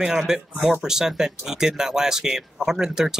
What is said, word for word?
on a bit more percent than he did in that last game. one hundred thirteen